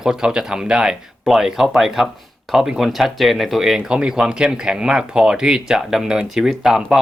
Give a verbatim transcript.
คตเขาจะทำได้ปล่อยเขาไปครับเขาเป็นคนชัดเจนในตัวเองเขามีความเข้มแข็งมากพอที่จะดำเนินชีวิตตามเป้า